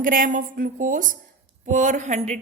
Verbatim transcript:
gram of glucose per one hundred